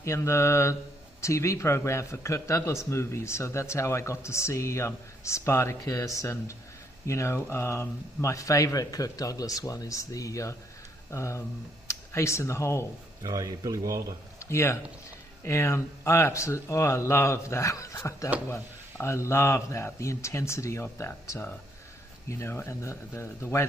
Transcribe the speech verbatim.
in the T V program for Kirk Douglas movies, so that's how I got to see um, Spartacus, and you know, um, my favorite Kirk Douglas one is the uh, um, Ace in the Hole. Oh yeah, Billy Wilder. Yeah, and I absolutely, oh, I love that that one. I love that, the intensity of that, uh, you know, and the, the the way